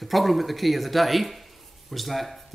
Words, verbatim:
The problem with the key of the day was that